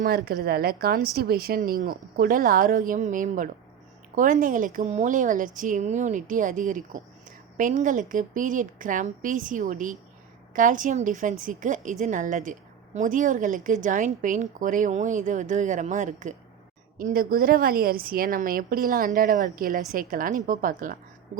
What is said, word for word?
இருக்கிறதால கான்ஸ்டிபேஷன் நீங்கும், குடல் ஆரோக்கியம் மேம்படும். குழந்தைங்களுக்கு மூளை வளர்ச்சி, இம்யூனிட்டி அதிகரிக்கும். பெண்களுக்கு பீரியட் கிராம்ப், பிசிஓடி, கால்சியம் டிஃபென்சிக்கு இது நல்லது. முதியோர்களுக்கு ஜாயிண்ட் பெயின் குறையவும் இது உதவிகரமாக இருக்குது. இந்த குதிரைவாலி அரிசியை நம்ம எப்படிலாம் அன்றாட வாழ்க்கையில் சேர்க்கலான்னு இப்போ பார்க்கலாம்.